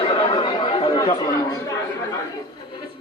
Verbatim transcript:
هذا شغله